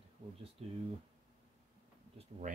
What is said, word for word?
we'll just do just random.